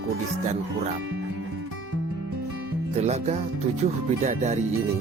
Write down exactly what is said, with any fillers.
Kudis dan Kurap. Telaga Tujuh Bidadari ini